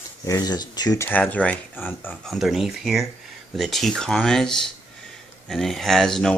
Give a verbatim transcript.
There's a, two tabs right on, uh, underneath here where the T-con is, and it has no